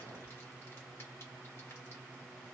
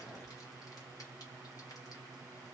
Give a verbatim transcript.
(no speech)